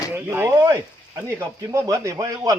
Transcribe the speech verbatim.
โอ้ยอันนี้กับกินบ่เหมือนนี่เพราะไอ้อ้วน